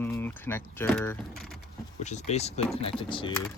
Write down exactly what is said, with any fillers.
connector, which is basically connected to